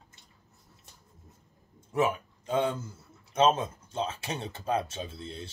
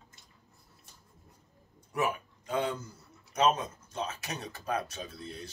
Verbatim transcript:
Right, um, I'm a, like a king of kebabs over the years.